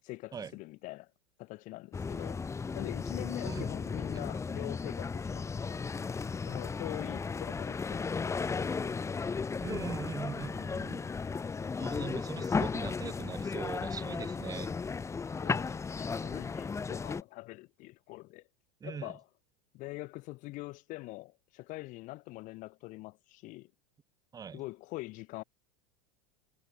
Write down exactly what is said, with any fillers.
生活するみたいな形なんですけど、はい、なのでいちねんめは基本的な寮生活の教員それすごく仲良くなりそうらしいですね。食べるっていうところでやっぱ大学卒業しても社会人になっても連絡取りますし、はい、すごい濃い時間